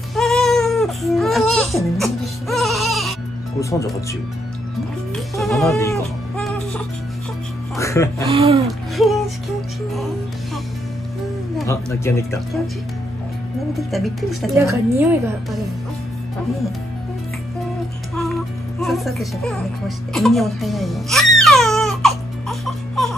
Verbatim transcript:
これさんじゅうはちよ。じゃあななでいいかな。あ、泣き止んできた。気持ちいい。泣いてきた。びっくりした。なんか匂いがあるのか。うん。さっさとしようね。こうして。耳を入らないの。